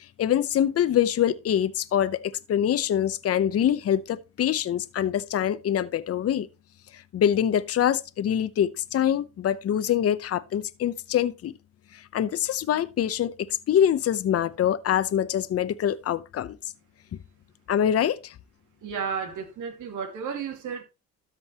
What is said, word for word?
Even simple visual aids or the explanations can really help the patients understand in a better way. Building the trust really takes time, but losing it happens instantly. And this is why patient experiences matter as much as medical outcomes. Am I right? Yeah, definitely. Whatever you said